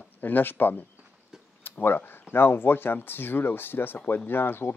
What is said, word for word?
Elle nage pas, mais voilà. Là, on voit qu'il y a un petit jeu là aussi. Là, ça pourrait être bien un jour